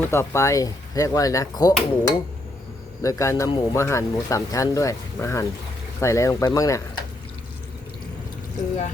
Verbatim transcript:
ต่อไปเรียกว่าอะไรนะโคะหมูโดยการนำหมูมาหั่นหมูสามชั้นด้วยมาหั่นใส่อะไรลงไปบ้างเนี่ยเกลือ